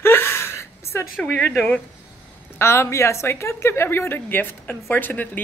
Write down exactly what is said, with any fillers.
Such a weirdo. Um, yeah, so I can't give everyone a gift, unfortunately.